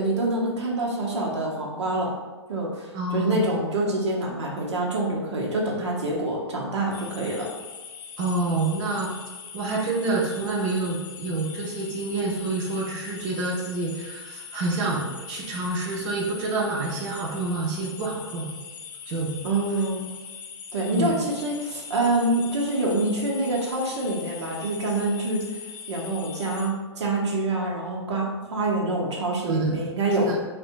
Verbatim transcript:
你都能看到小小的黄瓜了，就就是那哦种就直接拿买回家种就可以，就等它结果长大就可以了。哦，那我还真的从来没有有这些经验，所以说只是觉得自己很想去尝试，所以不知道哪一些好种，哪些不好种，就嗯，对，你就嗯其实，嗯，就是有你去那个超市里面吧，就是专门就是有那种家家居啊，然后花花园那种超市里面应该有是的。